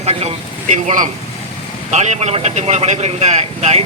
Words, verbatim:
சங்கம் வட்டத்தின் மூலம் தாலியப்பள்ளி வட்டத்தின் மூலம் நடைபெறுகின்ற இந்த